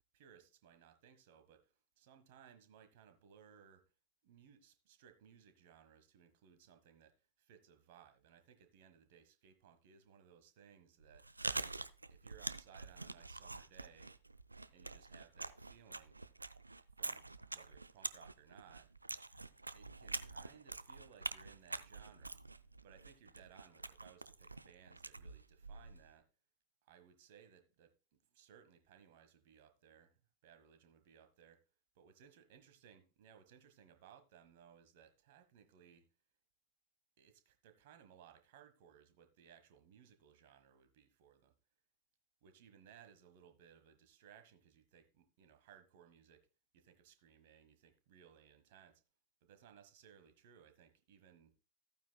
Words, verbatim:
purists might not think so, but sometimes might kind of blur mu- strict music genres to include something that fits a vibe. And I think at the end of the day, skate punk is one of those things that if you're outside on a nice summer day and you just have that feeling from whether it's punk rock or not, it can kind of feel like you're in that genre. But I think you're dead on with it. If I was to pick bands that really define that, I would say that, that certainly Pennywise would be up there, Bad Religion would be up there. But what's inter- interesting, yeah, what's interesting about them though is that technically, it's they're kind of melodic hardcore is what the actual musical genre would be for them. Which even that is a little bit of a distraction because you think, you know, hardcore music, you think of screaming, you think really intense, but that's not necessarily true. I think even